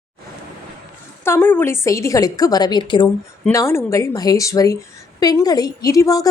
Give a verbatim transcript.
தமிழ் ஒளி செய்திகளுக்கு வரவேற்கிறோம். நான் உங்கள் மகேஸ்வரி. பெண்களை இழிவாக